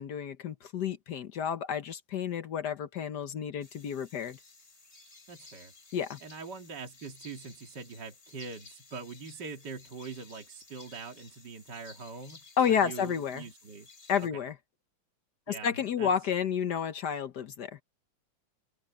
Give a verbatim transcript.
doing a complete paint job. I just painted whatever panels needed to be repaired. That's fair. Yeah. And I wanted to ask this too, since you said you have kids, but would you say that their toys have like spilled out into the entire home? Oh yeah, it's everywhere. Usually... Everywhere. Okay. The yeah, second you that's... walk in, you know a child lives there.